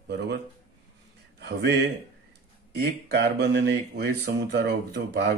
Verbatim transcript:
બરોબર. હવે એક કાર્બન અને એક OH સમૂહ ધરાવતો ભાગ